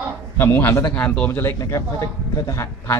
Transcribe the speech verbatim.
ถ้าหมูหันภัตตาคารตัวมันจะเล็กนะครับเขาจะเขาจะทาน